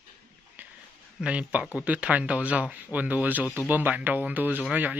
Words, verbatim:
Này bảo cô tư thành đầu giàu, ổn đồ dầu tú bơm bản đầu ổn đồ dầu nó giải